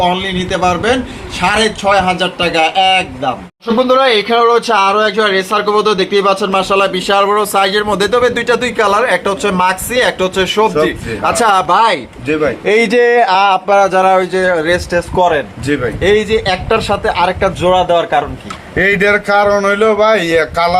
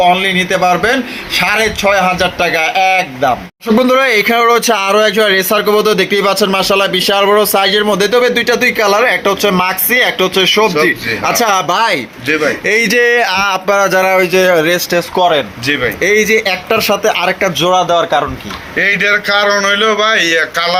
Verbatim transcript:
Only নিতে পারবেন সাড়ে ছয় হাজার টাকা একদম। বন্ধুরা এখানে রয়েছে আরো একটা রেসার কবুতর, দেখতেই পাচ্ছেন মাশাআল্লাহ বিশাল বড় সাইজের মধ্যে, তবে দুইটা দুই কালার, একটা হচ্ছে মাক্সি একটা হচ্ছে সবজি। আচ্ছা ভাই, জি ভাই, এই যে আপনারা যারা ওই যে রেস টেস্ট করেন, জি ভাই, এই যে একটার সাথর আরেকটা জোড়া দেওয়ার কারণ কি? এইটার কারণ হইলো ভাই কালার